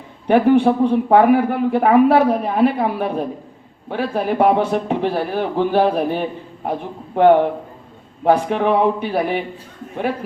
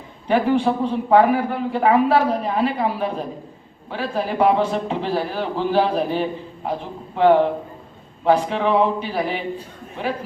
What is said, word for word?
त्या दिवसापासून पारनेर तालुक्यात आमदार झाले, अनेक आमदार झाले, बरेच झाले. बाबासाहेब ठुबे झाले, गुंजाळ झाले, अजून भास्करराव आवटी झाले, बरेच